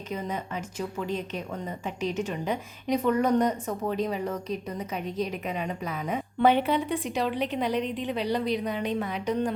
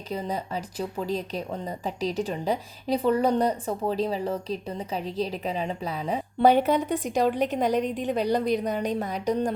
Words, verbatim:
ഒക്കെ ഒന്ന് അടിച്ചു, പൊടിയൊക്കെ ഒന്ന് തട്ടിയിട്ടിട്ടുണ്ട്. ഇനി ഫുള്ളൊന്ന് സോപ്പ് പൊടിയും വെള്ളമൊക്കെ ഇട്ടൊന്ന് കഴുകി എടുക്കാനാണ് പ്ലാന്. മഴക്കാലത്ത് സിറ്റ് ഔട്ടിലേക്ക് നല്ല രീതിയിൽ വെള്ളം വീഴുന്നതാണ് ഈ മാറ്റൊന്നും